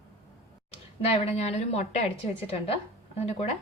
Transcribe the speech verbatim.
ഇതാ ഇവിടെ ഞാനൊരു മുട്ട അടിച്ചു വെച്ചിട്ടുണ്ട്. അതിൻ്റെ കൂടെ